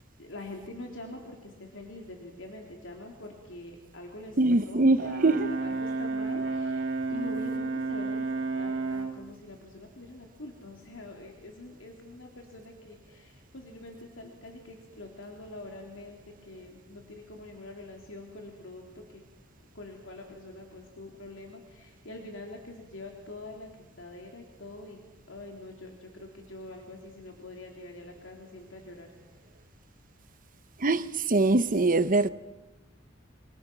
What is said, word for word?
La gente no llama porque esté feliz, definitivamente llaman porque algo les Sí, pasó, sí. algo está mal y obviamente se van a necesitar como si la persona tuviera la culpa. O sea, es, es una persona que posiblemente está casi que explotando laboralmente, que no tiene como ninguna relación con el producto que, con el cual la persona pues tuvo un problema y al final la que se lleva toda la gritadera y todo y, ay no, yo, yo creo que yo algo así si no podría llegar a la casa siempre a llorar. Ay, sí, sí, es verdad.